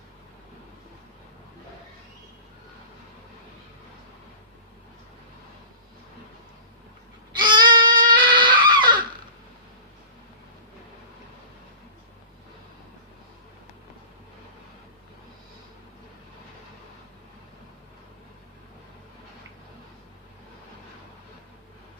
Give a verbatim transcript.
(no speech)